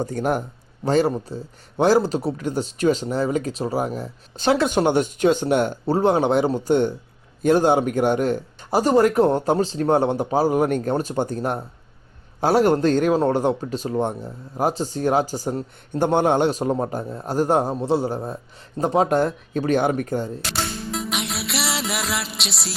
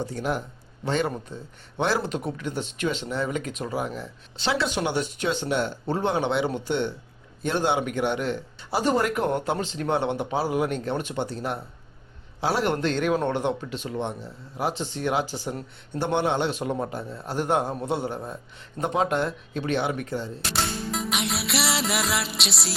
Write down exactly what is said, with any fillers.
பார்த்திங்கன்னா வைரமுத்து வைரமுத்து கூப்பிட்டு இந்த சுச்சுவேஷனை விளக்கி சொல்கிறாங்க. சங்கர் சொன்ன அந்த சுச்சுவேஷனை உள்வாங்கின வைரமுத்து எழுத ஆரம்பிக்கிறாரு. அது வரைக்கும் தமிழ் சினிமாவில் வந்த பாடல்கள்லாம் நீங்கள் கவனித்து பார்த்தீங்கன்னா அழகை வந்து இறைவனோட தான் ஒப்பிட்டு சொல்லுவாங்க. ராட்சசி ராட்சசன் இந்த மாதிரிலாம் அழகை சொல்ல மாட்டாங்க. அதுதான் முதல் தடவை இந்த பாட்டை இப்படி ஆரம்பிக்கிறாரு. அழகான ராட்சசி